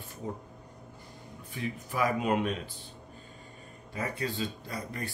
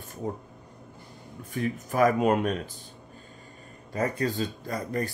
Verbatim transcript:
for a few, five more minutes. That gives it, that makes